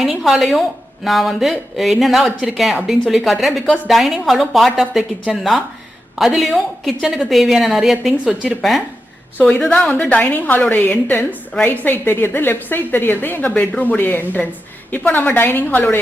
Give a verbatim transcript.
Dining ஹாலையும் நான் வந்து என்னென்ன வச்சிருக்கேன் அப்படின்னு சொல்லி காட்டுறேன். Because dining ஹாலும் part of the kitchen தான். அதுலேயும் கிச்சனுக்கு தேவையான நிறைய திங்ஸ் வச்சிருப்பேன். ஸோ இதுதான் வந்து டைனிங் ஹாலோட என்ட்ரன்ஸ். ரைட் சைட் தெரியுது, லெஃப்ட் சைட் தெரியுது எங்கள் பெட்ரூமுடைய என்ட்ரன்ஸ். இப்போ நம்ம டைனிங் ஹாலோட